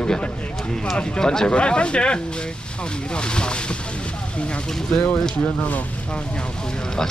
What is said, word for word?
番茄块，番茄，泡米料理包，青虾棍。最后也许愿他喽。啊，你好，不要。